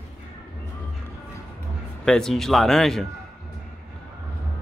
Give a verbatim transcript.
Pezinho de laranja.